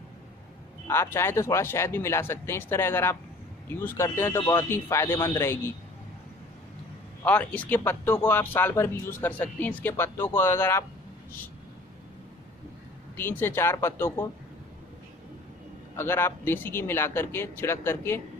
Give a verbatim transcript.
आप चाहें तो थोड़ा शहद भी मिला सकते हैं। इस तरह अगर आप यूज़ करते हैं तो बहुत ही फ़ायदेमंद रहेगी। और इसके पत्तों को आप साल भर भी यूज़ कर सकते हैं। इसके पत्तों को अगर आप तीन से चार पत्तों को अगर आप देसी घी मिला करके छिड़क करके